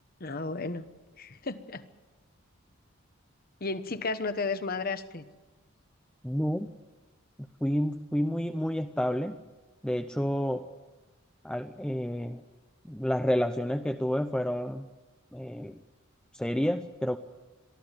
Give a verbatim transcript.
Ah, bueno. ¿Y en chicas no te desmadraste? No, fui, fui muy, muy estable. De hecho, al- eh, las relaciones que tuve fueron eh, serias. Creo